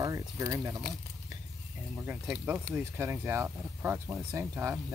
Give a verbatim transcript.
It's very minimal. And we're going to take both of these cuttings out at approximately the same time.